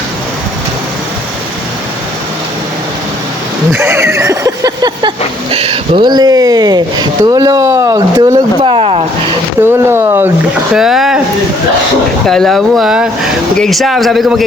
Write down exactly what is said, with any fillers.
Huli. Tulog. Tulog pa. Tulog. Ha? Kala mo ha? Mag-exam. Sabi ko mag